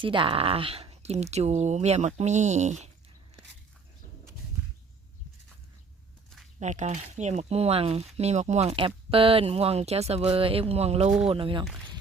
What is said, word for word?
จิดากิมจูเบี้ยมักมี่แล้วก็เบี้ยมักม่วงมีมักม่วงแอปเปิ้ลม่วงเขียวเสวยม่วงโลเนาะพี่น้อง